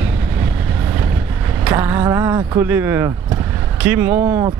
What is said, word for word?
Caraca, meu. Que monstro.